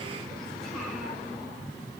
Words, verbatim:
(no speech)